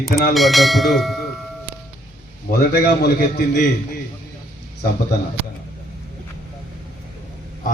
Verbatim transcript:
విత్తనాలు పడ్డప్పుడు మొదటగా మొలకెత్తింది సంపతన్న.